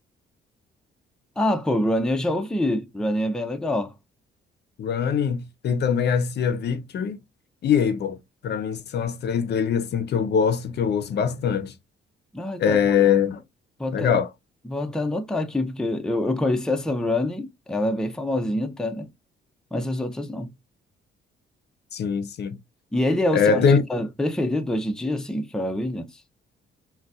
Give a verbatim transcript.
Ah, pô, Running eu já ouvi. Running é bem legal. Running, tem também a Cia Victory e Able. Para mim são as três dele assim que eu gosto, que eu ouço bastante. Ah, então, É vou até, legal. vou até anotar aqui, porque eu, eu conheci essa Running, ela é bem famosinha até, né? Mas as outras não. Sim, sim. E ele é o seu É, tem, artista preferido hoje em dia, assim, Pharrell Williams?